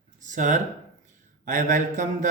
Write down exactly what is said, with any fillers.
Sir, I welcome the